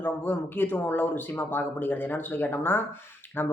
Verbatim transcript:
ரொம்பவே முக்கியத்துவம் உள்ள ஒரு விஷயமா பார்க்கப்படுகிறது. என்னன்னு சொல்லி கேட்டோம்னா, நம்ம